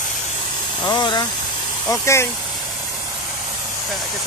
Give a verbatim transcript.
Ahora, ok.